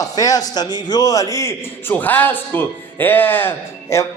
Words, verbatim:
a festa, me enviou ali churrasco, é, é